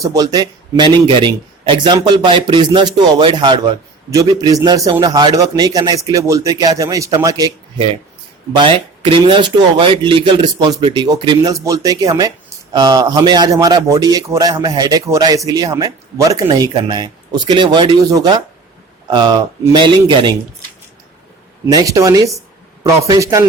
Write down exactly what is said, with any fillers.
बोलते हैं मैनिंगेरिंग। Example bye prisoners to avoid hard work, जो भी प्रिजनर्स है उन्हें हार्ड वर्क नहीं करना, इसके लिए बोलते हैं कि आज हमें स्टमक एक है। Bye criminals to avoid legal responsibility, वो क्रिमिनल्स बोलते हैं कि हमें आ, हमें आज हमारा बॉडी एक हो रहा है, हमें हेडेक हो रहा है, इसके लिए हमें वर्क नहीं करना है, उसके लिए वर्ड यूज होगा मैनिंगेरिंग। Next one is professional